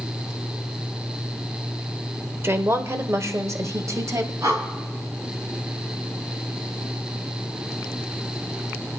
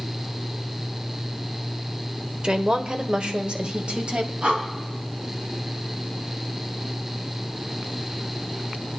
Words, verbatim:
Drain one can of mushrooms and heat two tablespoons.